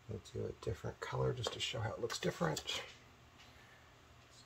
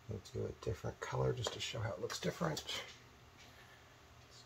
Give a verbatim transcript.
Let's do a different color just to show how it looks different.